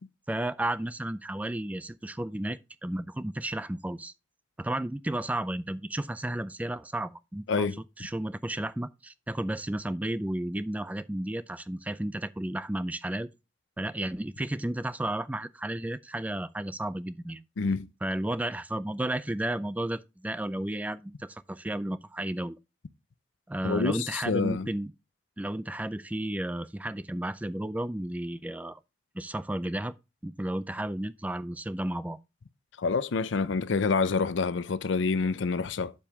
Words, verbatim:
فقعد مثلا حوالي ست شهور هناك ما بياكل ما كانش لحمه خالص. فطبعا دي بتبقى صعبه، انت بتشوفها سهله بس هي لا صعبه، انت تقعد ايوه. ست شهور ما تاكلش لحمه، تاكل بس مثلا بيض وجبنه وحاجات من ديت عشان خايف انت تاكل لحمه مش حلال. فلا يعني فكره ان انت تحصل على لحمه حلال ديت حاجه حاجه صعبه جدا يعني. امم. فالوضع فموضوع الاكل ده موضوع ده ده اولويه يعني انت تفكر فيها قبل ما تروح اي دوله. هو آه لو انت بص. حابب آه، ممكن، لو انت حابب في آه في حد كان بعت لي بروجرام ل- آه، للسفر لدهب، ممكن لو انت حابب نطلع الصيف ده مع بعض. خلاص ماشي، انا كنت كده كده عايز اروح دهب الفترة دي، ممكن نروح سوا.